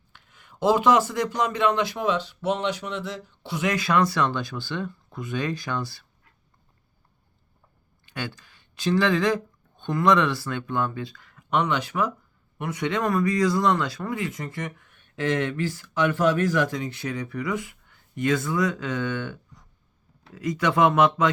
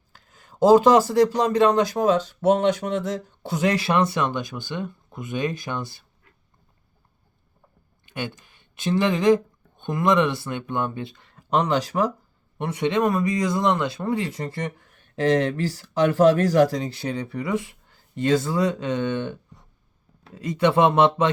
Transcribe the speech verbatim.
Orta Asya'da yapılan bir anlaşma var. Bu anlaşmanın adı Kuzey Şansi Anlaşması. Kuzey Şansi. Evet. Çinler ile Hunlar arasında yapılan bir anlaşma. Bunu söyleyeyim ama bir yazılı anlaşma mı değil. Çünkü e, biz alfabeyi zaten ilk şeyle yapıyoruz. Yazılı e, ilk defa matbaa